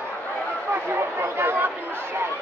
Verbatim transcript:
Go up in the shade.